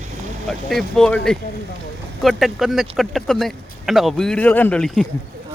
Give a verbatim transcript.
അടിപൊളി കൊട്ടക്കൊന്ന് കൊട്ടക്കൊന്ന് കണ്ടോ വീടുകൾ കണ്ടോളി.